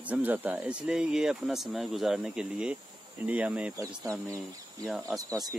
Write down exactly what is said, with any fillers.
जम जाता है। इसलिए ये अपना समय गुजारने के लिए इंडिया में, पाकिस्तान में या आसपास के